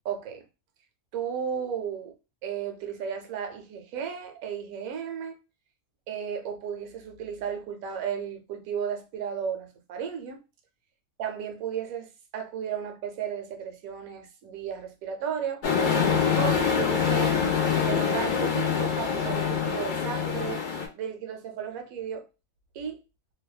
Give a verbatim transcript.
Ok, tú eh, utilizarías la I G G e I G M eh, o pudieses utilizar el, el cultivo de aspirador nasofaríngeo. También pudieses acudir a una P C R de secreciones vía respiratorio. De líquido cefalorraquídeo y